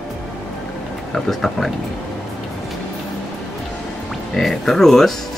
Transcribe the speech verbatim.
Satu stack lagi. Eh, terus